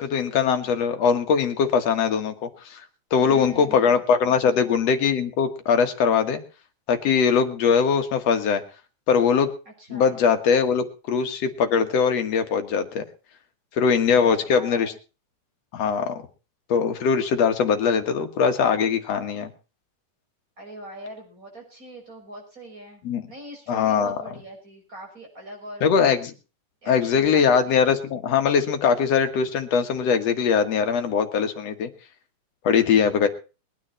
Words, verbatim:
तो इनका नाम चलो, और उनको इनको ही फंसाना है दोनों को। तो वो लोग उनको पकड़ पकड़ना चाहते हैं गुंडे की, इनको अरेस्ट करवा दे ताकि ये लोग जो है वो उसमें फंस जाए। पर वो लोग अच्छा। बच जाते हैं, वो लोग क्रूज शिप पकड़ते हैं और इंडिया पहुंच जाते हैं। फिर वो इंडिया पहुंच के अपने रिश्ते, हाँ, तो फिर वो रिश्तेदार से बदला लेते हैं, तो पूरा ऐसा आगे की कहानी है। अरे वाह यार, बहुत अच्छी है, ये तो बहुत सही है। हम्म, नहीं, स्टोरी बहुत हाँ, बढ़िया थी, काफी अलग और मेरे को एग्ज एग्जैक्टली इमोशनल। याद नहीं आ रहा इसमें, हाँ मतलब इसमें काफी सारे ट्विस्ट एंड टर्न्स है, मुझे एग्जैक्टली याद नहीं आ रहा, मैंने बहुत पहले सुनी थी, पढ़ी थी यहाँ पे कहीं।